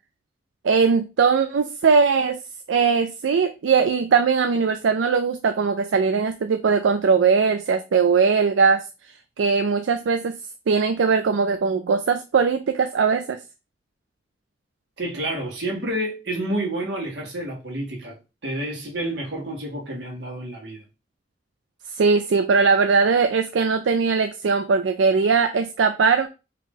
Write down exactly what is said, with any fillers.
Entonces, eh, sí, y, y también a mi universidad no le gusta como que salir en este tipo de controversias, de huelgas, que muchas veces tienen que ver como que con cosas políticas a veces. Sí, claro, siempre es muy bueno alejarse de la política. Te es el mejor consejo que me han dado en la vida. Sí, sí, pero la verdad e- es que no tenía elección porque quería escapar